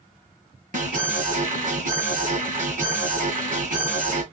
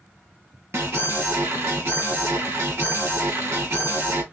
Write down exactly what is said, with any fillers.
(no speech)